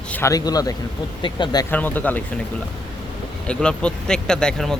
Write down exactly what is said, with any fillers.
শাড়িগুলো দেখেন, প্রত্যেকটা দেখার মতো কালেকশন। এগুলো এগুলো প্রত্যেকটা দেখার মতো